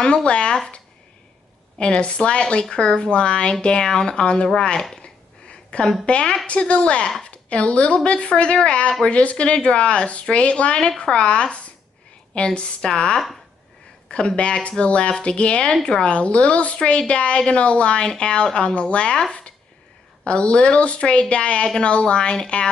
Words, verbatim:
on the left and a slightly curved line down on the right. Come back to the left and a little bit further out, we're just going to draw a straight line across and stop. Come back to the left again, draw a little straight diagonal line out on the left, a little straight diagonal line out